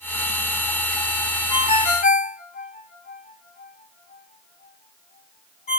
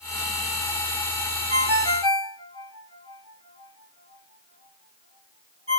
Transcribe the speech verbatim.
(no speech)